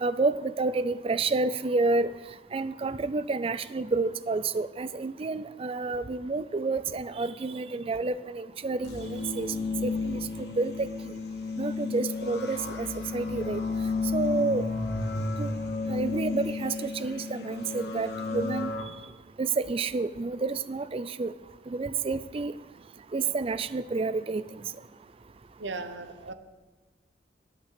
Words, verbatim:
uh, work without any pressure, fear, and contribute to national growth also. As Indian, uh, we move towards an argument in development, ensuring women's sa- safety is to build the key, not to just progress in a society, right? So, to, uh, everybody has to change the mindset that women is the issue. No, there is not an issue. Women's safety is the national priority, I think so. Yeah.